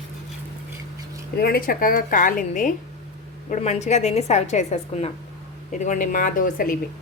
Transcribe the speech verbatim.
ఇదిగోండి చక్కగా కాలింది. ఇప్పుడు మంచిగా దీన్ని సర్వ్ చేసేసుకుందాం. ఇదిగోండి మా దోశలు ఇవి.